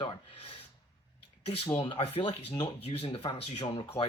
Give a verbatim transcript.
Darn. This one, I feel like it's not using the fantasy genre quite